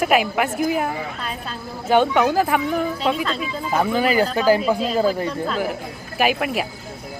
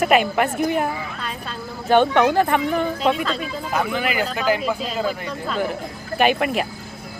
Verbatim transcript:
Timepass घेऊया. काय सांग ना, जाऊन पाहू ना. थांब ना, कॉफी तर थांबणं नाही, जास्त टाइमपास नाही करायचा इथे. बरं, काही पण घ्या.